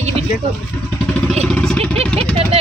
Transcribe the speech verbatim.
Ibu cukup.